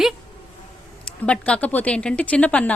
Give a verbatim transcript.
but కాకపోతే ఏంటంటే చిన్న పన్నా